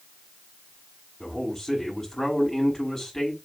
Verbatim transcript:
The whole city was thrown into a state